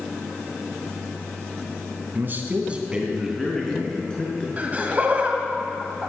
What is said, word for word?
Mosquito spray is very effective.